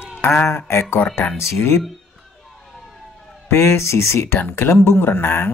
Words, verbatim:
A. Ekor dan sirip. B. Sisik dan gelembung renang.